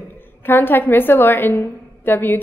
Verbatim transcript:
Contact Mister Lord in W